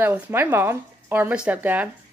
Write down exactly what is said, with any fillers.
With my mom or my stepdad,